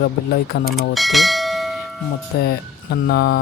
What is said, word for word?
bell ಐಕಾನನ್ನು ಒತ್ತಿ ಮತ್ತು ನನ್ನ